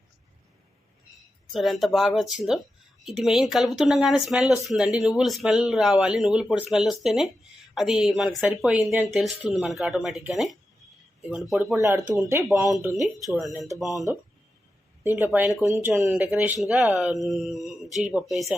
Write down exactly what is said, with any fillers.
సరే ఎంత బాగా వచ్చిందో. ఇది మెయిన్ కలుపుతుండగానే స్మెల్ వస్తుందండి, నువ్వుల స్మెల్ రావాలి. నువ్వుల పొడి స్మెల్ వస్తేనే అది మనకు సరిపోయింది అని తెలుస్తుంది మనకు ఆటోమేటిక్గానే. ఇదిగోండి పొడి పొడిలు ఆడుతూ ఉంటే బాగుంటుంది. చూడండి ఎంత బాగుందో. దీంట్లో పైన కొంచెం డెకరేషన్గా జీడిపప్పు వేసాను.